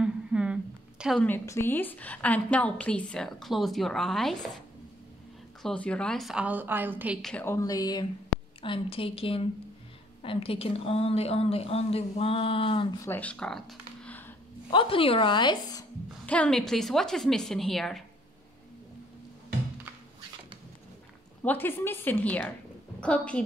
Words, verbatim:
Mm-hmm. Tell me, please. And now, please uh, close your eyes. Close your eyes. I'll I'll take only. I'm taking. I'm taking only only only one flashcard. Open your eyes. Tell me, please, what is missing here? What is missing here? Copy.